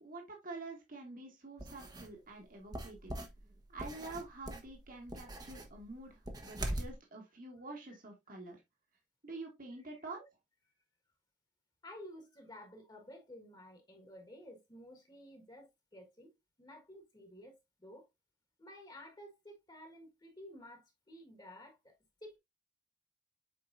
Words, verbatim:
Watercolors can be so subtle and evocative. I love how they can capture a mood with just a few washes of color. Do you paint at all? I used to dabble a bit in my younger days, mostly just sketching, nothing serious though. My artistic talent pretty much peaked at stick